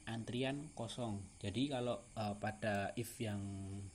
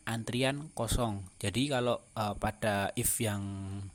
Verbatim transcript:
antrian kosong. Jadi kalau uh, pada if yang